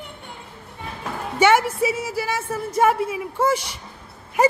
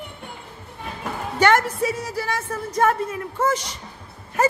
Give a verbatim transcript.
Gel biz seninle dönen salıncağa binelim. Koş. Hadi.